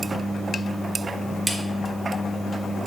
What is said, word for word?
(no speech)